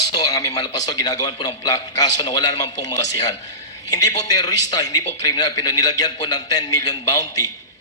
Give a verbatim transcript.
ang aming mga pasto, ginagawan po ng kaso na wala naman pong mabasihan. Hindi po terorista, hindi po kriminal, pero nilagyan po ng ten million bounty